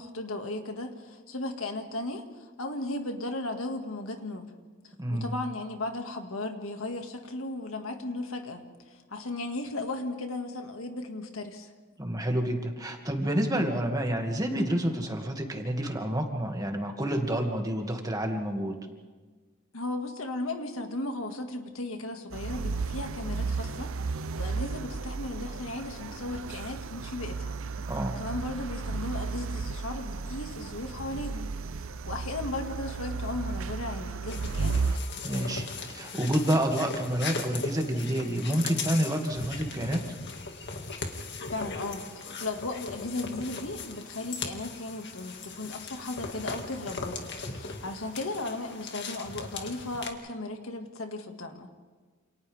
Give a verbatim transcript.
خطوط ضوئية كده شبه كائنات تانية، أو إن هي بتضر العدو بموجات نور. إمم. وطبعًا يعني بعض الحبّار بيغيّر شكله ولمعته النور فجأة، عشان يعني يخلق وَهْم كده مثلًا أو يدرك المفترس. طب ما حلو جدًا. طب بالنسبة للعلماء يعني إزاي بيدرسوا تصرفات الكائنات دي في الأعماق مع يعني مع كل الضلمة دي والضغط العالي الموجود؟ هو بُص العلماء بيستخدموا غواصات روبوتية كده صغيرة بيبقى فيها كاميرات خاصة وأجهزة بتستحمل الضغط العالي عشان تصوّر الكائنات وتموت في بيئتها. آه. وكمان برضه بيستخدموا أجهزة استشعار بتقيس الظروف حواليهم، وأحيانًا برضه كده شوية طعم منوّرة عند جسم الكائنات. ماشي. وجود بقى أضواء كاميرات أو الأجهزة الجديدة دي ممكن فعلًا يغيّر تصرفات الكائنات؟ فعلًا آه، الأضواء والأجهزة الجديدة دي بتخلّي الكائنات يعني ت تكون أكتر حذر كده أو تهرب برضه، علشان كده العلماء بيستخدموا أضواء ضعيفة أو كاميرات كده بتسجل في الضلمة.